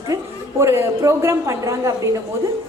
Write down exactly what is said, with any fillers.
ஒரு ப்ரோக்ராம் பண்ணுறாங்க அப்படின்னும் போது